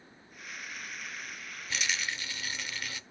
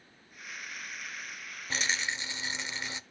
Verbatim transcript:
(no speech)